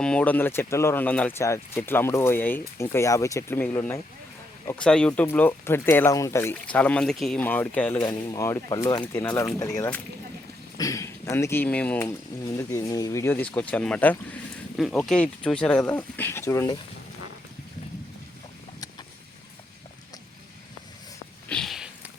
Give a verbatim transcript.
మూడు వందల చెట్లలో రెండు వందల చెట్లు అమ్ముడు పోయాయి, ఇంకా యాభై చెట్లు మిగిలి ఉన్నాయి. ఒకసారి యూట్యూబ్లో పెడితే ఎలా ఉంటుంది, చాలామందికి మామిడికాయలు కానీ మామిడి పళ్ళు కానీ తినాలని ఉంటుంది కదా, అందుకే మేము ముందుకు మీ వీడియో తీసుకొచ్చాను అనమాట. ఓకే, చూశారు కదా, చూడండి